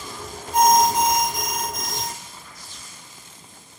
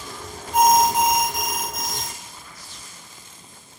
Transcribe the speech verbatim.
(no speech)